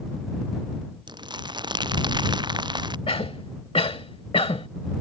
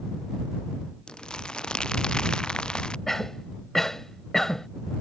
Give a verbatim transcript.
(no speech)